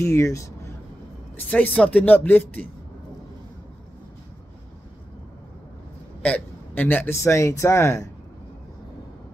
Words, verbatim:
years, say something uplifting. At, and at the same time,